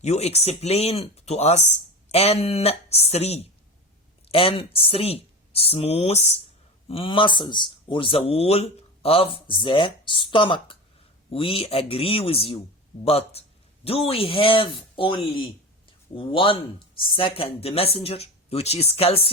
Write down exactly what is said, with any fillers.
You explain to us M three. M three. Smooth muscles or the wall of the stomach. We agree with you. But do we have only one second messenger, which is calcium?